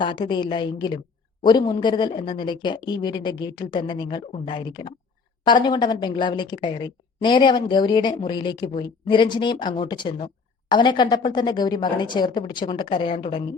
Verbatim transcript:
സാധ്യതയില്ല എങ്കിലും ഒരു മുൻകരുതൽ എന്ന നിലയ്ക്ക് ഈ വീടിന്റെ ഗേറ്റിൽ തന്നെ നിങ്ങൾ ഉണ്ടായിരിക്കണം. പറഞ്ഞുകൊണ്ട് അവൻ ബംഗ്ലാവിലേക്ക് കയറി. നേരെ അവൻ ഗൗരിയുടെ മുറിയിലേക്ക് പോയി. നിരഞ്ജനയും അങ്ങോട്ട് ചെന്നു. അവനെ കണ്ടപ്പോൾ തന്നെ ഗൗരി മകനെ ചേർത്ത് പിടിച്ചുകൊണ്ട് കരയാൻ തുടങ്ങി.